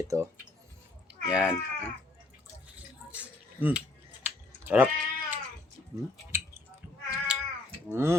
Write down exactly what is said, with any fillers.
Ito. Yan. Mm. Sarap. Mm. Mm.